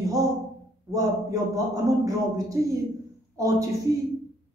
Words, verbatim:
ها و یا با امان رابطه عاطفی